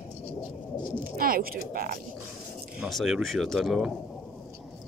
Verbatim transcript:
A už to vypadá. Nás tady ruší letadlo.